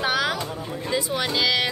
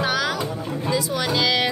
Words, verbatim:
This one is